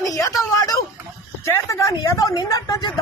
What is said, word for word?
ఏదో వాడు చేతగాని ఏదో నిన్నట్టు